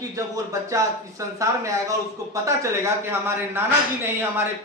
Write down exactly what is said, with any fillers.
कि जब वो बच्चा इस संसार में आएगा और उसको पता चलेगा कि हमारे नाना जी ने ही हमारे